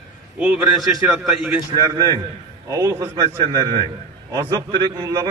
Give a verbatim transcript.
Ул беренче чиратта игенчеләрнең, авыл хезмәтчәннәренең, азык-төлек